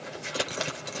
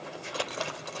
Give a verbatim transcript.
(no speech)